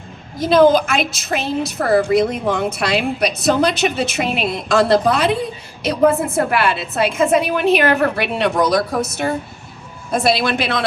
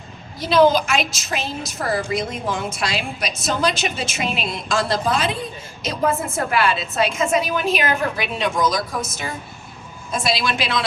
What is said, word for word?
You know, I trained for a really long time, but so much of the training on the body, it wasn't so bad. It's like, has anyone here ever ridden a roller coaster? Has anyone been on a